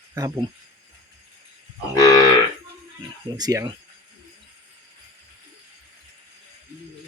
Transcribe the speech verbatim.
นะครับผมเสียง